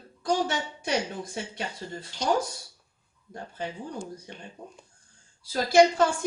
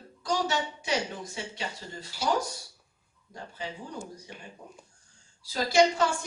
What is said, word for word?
Quand date-t-elle donc cette carte de France, d'après vous, donc vous essayez de répondre. Sur quel principe